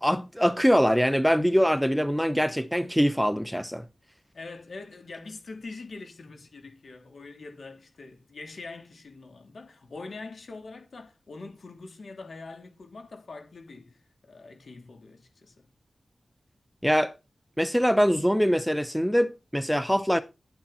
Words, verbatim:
ak- akıyorlar. Yani ben videolarda bile bundan gerçekten keyif aldım şahsen. Evet, evet. Ya bir strateji geliştirmesi gerekiyor. O ya da işte yaşayan kişinin o anda. Oynayan kişi olarak da onun kurgusunu ya da hayalini kurmak da farklı bir e, keyif oluyor açıkçası. Ya mesela ben zombi meselesinde mesela Half-Life